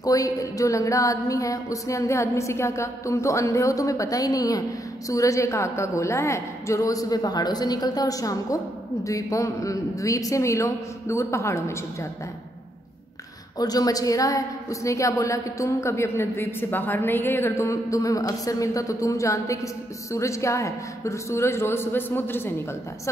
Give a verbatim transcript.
कोई जो लंगड़ा आदमी है उसने अंधे आदमी से क्या कहा, तुम तो अंधे हो, तुम्हें पता ही नहीं है, सूरज एक आग का गोला है जो रोज सुबह पहाड़ों से निकलता है और शाम को द्वीपों द्वीप से मीलों दूर पहाड़ों में छिप जाता है। और जो मछेरा है उसने क्या बोला कि तुम कभी अपने द्वीप से बाहर नहीं गए, अगर तुम तुम्हें अवसर मिलता तो तुम जानते कि सूरज क्या है, सूरज रोज सुबह समुद्र से निकलता है।